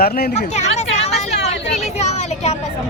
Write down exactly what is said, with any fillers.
ఎందుకు